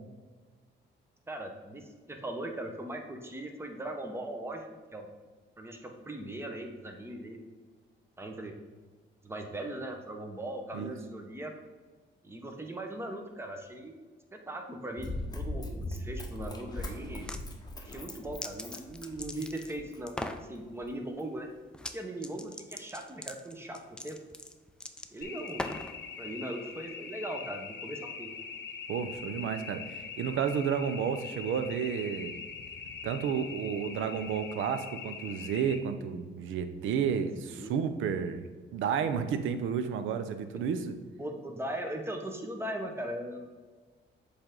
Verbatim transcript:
Cara, desse que você falou, cara, o que eu mais curti foi Dragon Ball, lógico, que é o, pra mim acho que é o primeiro aí dos animes aí, tá entre os mais velhos, né? Dragon Ball, Cavaleiros do Zodíaco. E gostei demais do Naruto, cara, achei espetáculo pra mim, todo o desfecho do Naruto aí, achei muito bom, cara, não, não vi defeitos não, assim, um anime longo, né? E anime longo eu sei que é chato, né, cara, ficando chato no tempo. Ele não, pra mim Naruto foi, foi legal, cara, do começo ao fim. Pô, show demais, cara. E no caso do Dragon Ball, você chegou a ver tanto o Dragon Ball clássico, quanto o Z, quanto o G T, Super, Daima, que tem por último agora, você viu tudo isso? O, o Daima, então, eu tô assistindo o Daima, cara.